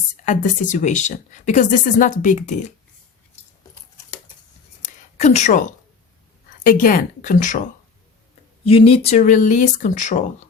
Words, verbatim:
at the situation, because this is not a big deal. Control. Again, control. You need to release control.